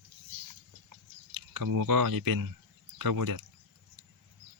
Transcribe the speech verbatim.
ขาหมูก็จะเป็นขาหมูแดด